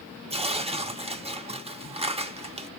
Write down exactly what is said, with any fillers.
(no speech)